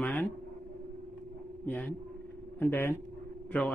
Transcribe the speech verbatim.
command, yan, and then draw